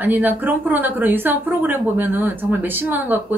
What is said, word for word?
아니 나 그런 프로나 그런 유사한 프로그램 보면은 정말 몇십만 원 갖고